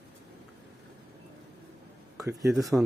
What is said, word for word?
kırk yedi santim.